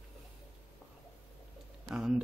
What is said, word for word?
and